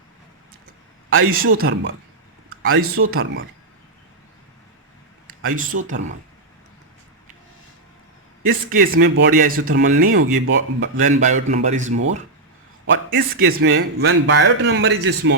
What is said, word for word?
isothermal isothermal isothermal इस case में body isothermal नहीं होगी when Biot number is more, और इस केस में when Biot number is small